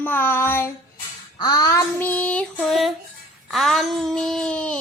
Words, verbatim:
আমার আমি আমি